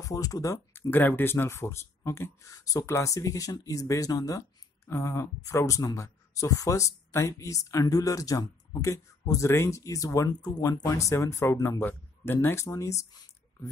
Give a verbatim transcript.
force to the gravitational force. Okay, so classification is based on the uh, Froude's number. So first type is undular jump, okay, whose range is one to one point seven Froude number. The next one is